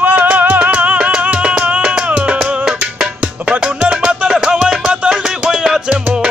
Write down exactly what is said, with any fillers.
ফাগুনের মাতাল খাওয়াই মাতাল হইয়াছে মন।